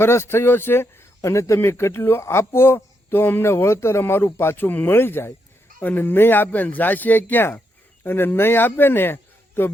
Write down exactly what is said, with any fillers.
ખર્ચ થયો છે અને તમે કેટલું આપો તો અમને વળતર અમારું પાછું મળી જાય, અને નહીં આપે ને જાશે ક્યાં, અને નહીં આપે ને